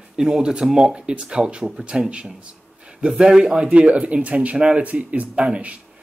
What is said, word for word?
in order to mock its cultural pretensions. The very idea of intentionality is banished,